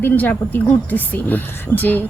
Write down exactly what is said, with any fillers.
দিন যাবতই ঘুরতেছি যে